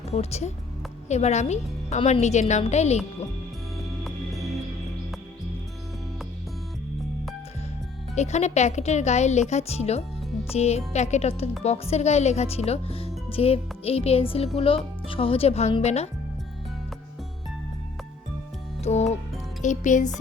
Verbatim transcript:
পড়ছে। এবার আমি আমার নিজের নামটাই লিখব। এখানে প্যাকেটের গায়ে লেখা ছিল যে প্যাকেট অর্থাৎ বক্সের গায়ে লেখা ছিল যে এই পেন্সিলগুলো সহজে ভাঙবে না। তো এই পেন্সিল